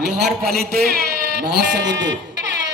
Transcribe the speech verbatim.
Bihar पालिते Mahasamund